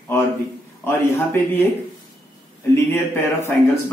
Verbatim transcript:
और भी, और यहाँ पे भी एक लीनियर पेयर ऑफ एंगल्स